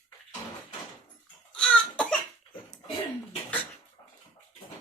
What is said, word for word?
(no speech)